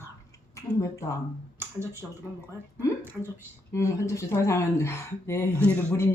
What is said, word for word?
음, 맵다. 한 접시 정도만 먹어요? 응? 한 접시. 응, 한 접시 더 이상은 네, 오늘은 물입니다.